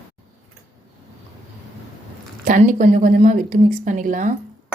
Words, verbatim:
தண்ணி கொஞ்சம் கொஞ்சமாக விட்டு மிக்ஸ் பண்ணிக்கலாம்.